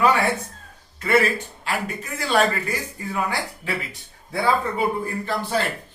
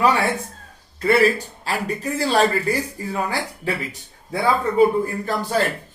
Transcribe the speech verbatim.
known as credit and decrease in liabilities is known as debit. Thereafter go to income side.